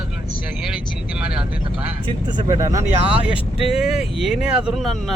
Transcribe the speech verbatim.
ಹೇಳಿ ಚಿಂತೆ ಮಾಡಿ ಅದಿತ್ತಪ್ಪ ಚಿಂತಿಸಬೇಡ. ನಾನು ಯಾ ಎಷ್ಟೇ ಏನೇ ಆದರೂ ನನ್ನ